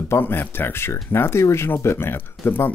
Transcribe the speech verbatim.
bump map texture, not the original bitmap, the bump